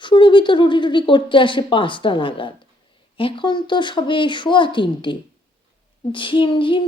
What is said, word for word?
সুরভি তো রুটি টুটি করতে আসে পাঁচটা নাগাদ, এখন তো সবে সোয়া তিনটে। ঝিমঝিম